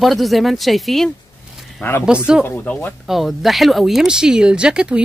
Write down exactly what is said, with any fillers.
برضو زي ما انتم شايفين. معانا بصوا دوت اه ده حلو قوي، يمشي الجاكيت